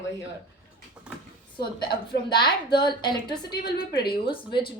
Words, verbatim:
over here. So th from that the electricity will be produced, which